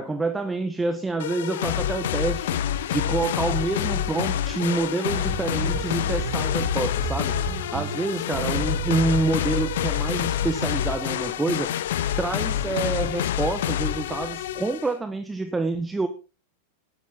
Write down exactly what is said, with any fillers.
completamente. E assim, às vezes eu faço até o teste de colocar o mesmo prompt em modelos diferentes e testar as respostas, sabe? Às vezes, cara, um, um modelo que é mais especializado em alguma coisa traz é, respostas, resultados completamente diferentes de outros.